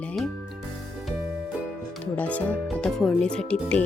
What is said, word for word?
थोडासा आता फोडणीसाठी तेल